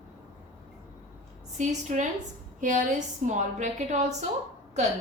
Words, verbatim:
See students, here is small bracket also,